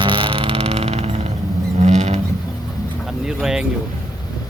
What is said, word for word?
คันนี้แรงอยู่